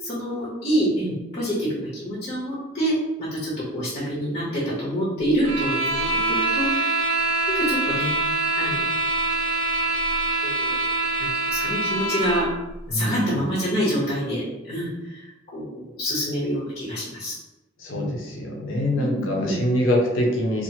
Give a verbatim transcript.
そのいい、うん、ポジティブな気持ちを持って、またちょっとこう下火になってたと思っているというものを見ると、なんかちょっとね、あの、こう、なんていうんですかね、気持ちが下がったままじゃない状態で、うん、こう進めるような気がします。うん。そうですよね。なんかうんうん。心理学的に